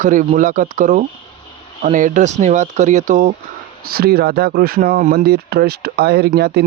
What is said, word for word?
ખરી મુલાકાત કરો. અને એડ્રેસની વાત કરીએ તો શ્રી રાધાકૃષ્ણ મંદિર ટ્રસ્ટ આહિર જ્ઞાતિ